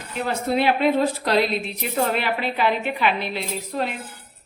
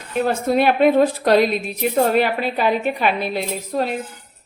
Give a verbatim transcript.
એ વસ્તુને આપણે રોસ્ટ કરી લીધી છે. તો હવે આપણે એક આ રીતે ખાંડની લઈ લઈશું અને